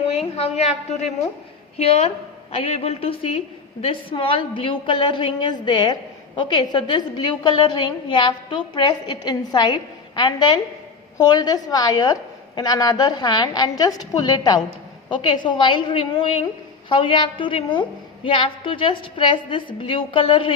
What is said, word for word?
How you have to remove? Here are you able to see this small blue color ring is there. Okay, so this blue color ring you have to press it inside and then hold this wire in another hand and just pull it out. Okay, so while removing, how you have to remove? You have to just press this blue color ring